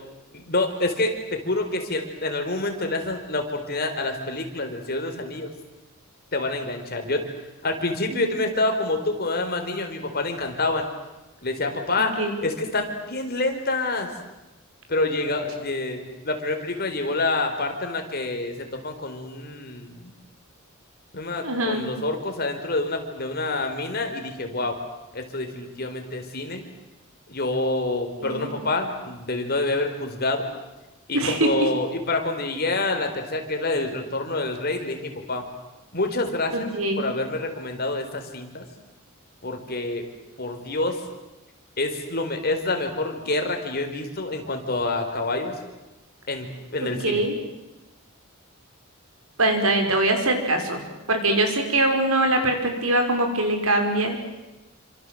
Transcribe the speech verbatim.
No, es que te juro que si en algún momento le das la oportunidad a las películas del Señor de los Anillos, te van a enganchar. Yo, al principio yo también estaba como tú, cuando era más niño, a mi papá le encantaban. Le decía, papá, es que están bien lentas. Pero llega, eh, la primera película llegó la parte en la que se topan con un... con los orcos adentro de una, de una mina y dije, wow, esto definitivamente es cine. Yo, perdón papá, no debí haber juzgado. Y, cuando, y para cuando llegué a la tercera, que es la del Retorno del Rey, le dije, papá, muchas gracias okay. por haberme recomendado estas cintas, porque por Dios es, lo, es la mejor guerra que yo he visto en cuanto a caballos en, en el okay. cine. Pues también te voy a hacer caso, porque yo sé que a uno la perspectiva como que le cambia,